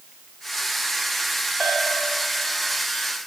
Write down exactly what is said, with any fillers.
(no speech)